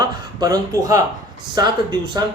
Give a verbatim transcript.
परंतु हा सात दिवसांत